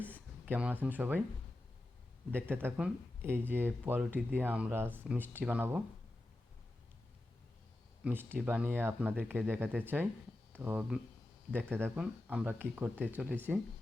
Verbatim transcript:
কেমন আছেন সবাই? দেখতে থাকুন। এই যে পাউরুটি দিয়ে আমরা মিষ্টি বানাবো, মিষ্টি বানিয়ে আপনাদেরকে দেখাতে চাই। তো দেখতে থাকুন আমরা কি করতে চলেছি।